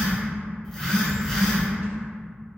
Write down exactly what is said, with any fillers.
(no speech)